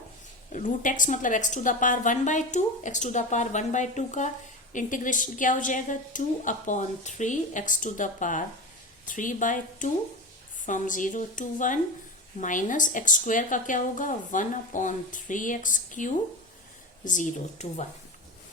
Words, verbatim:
Root x मतलब x to the power one by two, x to the power one by two का integration क्या हो जाएगा, two upon three x to the power three by two from zero to one minus x square का क्या होगा, one upon three x cube zero to one.